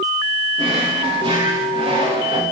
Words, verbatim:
(no speech)